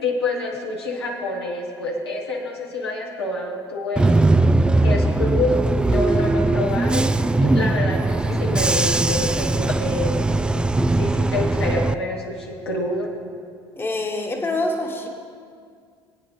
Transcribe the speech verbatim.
Sí, pues el sushi japonés, pues ese no sé si lo hayas probado tú, el que es crudo, yo no lo he probado. La verdad no sé si me eh, si, si te gustaría comer el sushi crudo. Eh, he probado sushi.